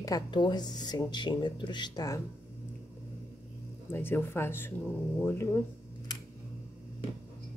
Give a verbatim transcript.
quatorze centímetros, tá? Mas eu faço no olho.